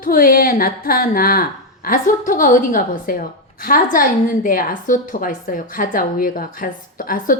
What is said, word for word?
아소토에 나타나. 아소토가 어딘가 보세요. 가자 있는데 아소토가 있어요. 가자 위에가 아소토